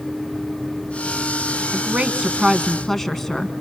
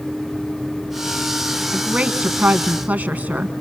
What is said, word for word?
A great surprise and pleasure, sir.